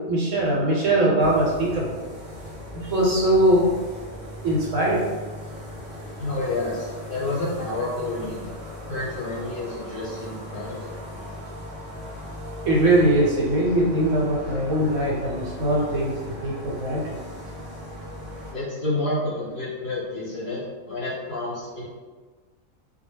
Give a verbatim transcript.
Michelle, Michelle Obama speaker. It was so inspiring. Oh yes, that was a powerful read. Her journey is just incredible. It really is. It makes me think about my own life and the small things I take for granted. It's the mark of a good book, isn't it? When it prompts you.